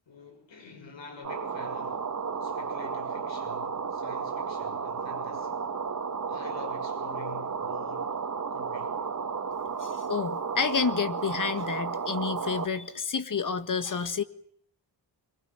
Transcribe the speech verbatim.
Mm, and I'm a big fan of speculative fiction, science fiction, and fantasy. I love exploring what could be. Oh, I can get behind that. Any favorite sci-fi authors or series?